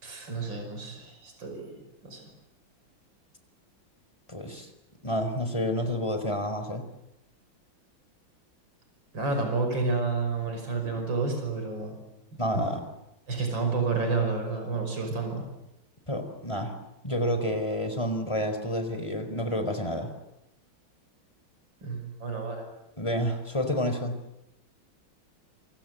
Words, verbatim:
No sé, no sé, estoy, no sé. Pues nada, no sé, no te puedo decir nada más, ¿eh? Nada, tampoco quería molestarte con todo esto, pero Nada, nada. es que estaba un poco rayado, la verdad. Bueno, sigo estando. Pero nada, yo creo que son rayas tuyas y yo no creo que pase nada. Mm, Bueno, vale. Venga, suerte con eso.